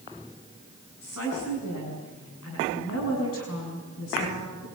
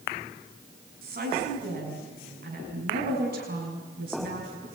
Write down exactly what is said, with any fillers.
Saith the dead, and at no other time was that